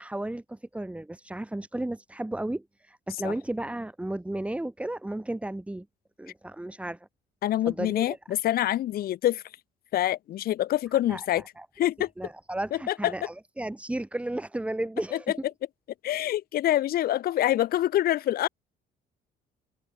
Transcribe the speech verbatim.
حوالي الكوفي كورنر، بس مش عارفه، مش كل الناس بتحبه قوي. بس لو صح. انت بقى مدمناه وكده ممكن تعمليه. فمش عارفه انا تفضلي. مدمناه، بس انا عندي طفل، فمش هيبقى كوفي كورنر ساعتها. لا خلاص، هن- بصي هنشيل كل الاحتمالات دي. كده مش هيبقى كوفي، هيبقى كوفي كورنر في الارض.